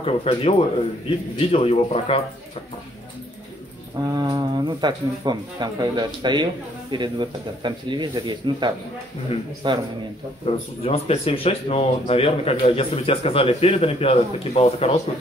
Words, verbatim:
Выходил, видел его прокат? А, ну так, не помню, там когда стою перед выходом, там телевизор есть, ну так, угу. пару моментов. девяносто пять семьдесят шесть, но, наверное, когда, если бы тебе сказали перед Олимпиадой, такие баллы-то короткие,